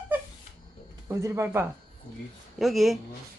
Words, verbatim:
어디를 밟아? 여기?